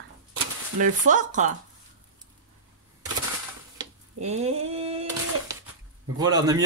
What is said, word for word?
من الفوق. Et voilà, on a mis